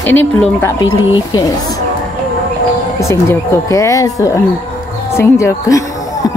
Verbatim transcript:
Ini belum tak pilih, guys. Sing jaga, guys. Sing jaga.